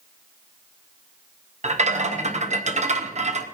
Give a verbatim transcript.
(no speech)